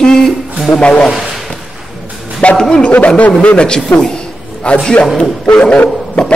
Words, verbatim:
ki mbuma wana bato mwindu oyo banda omemeli na chipoi aju yango po yango